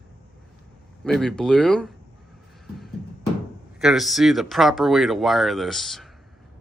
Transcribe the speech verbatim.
maybe blue. Got to see the proper way to wire this.